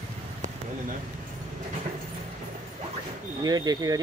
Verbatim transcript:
ये देखिएगा जी